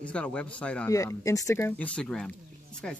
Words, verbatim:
He's got a website on yeah, um, Instagram. Instagram. This guy's